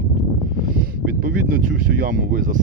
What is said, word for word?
Відповідно, цю всю яму ви засипаєте.